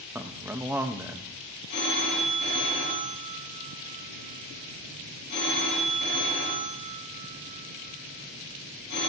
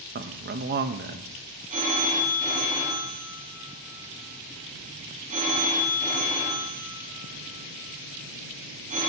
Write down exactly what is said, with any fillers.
Oh, run along then.